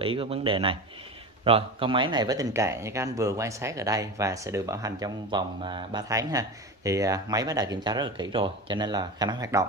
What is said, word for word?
ý cái vấn đề này. Rồi, con máy này với tình trạng như các anh vừa quan sát ở đây và sẽ được bảo hành trong vòng ba tháng ha. Thì máy mới đã kiểm tra rất là kỹ rồi, cho nên là khả năng hoạt động